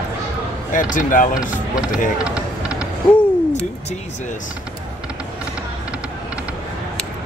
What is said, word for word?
At ten dollars, what the heck? Woo. Two teases.